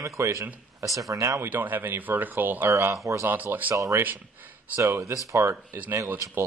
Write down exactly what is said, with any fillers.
equation, except for now we don't have any vertical or uh, horizontal acceleration. So this part is negligible.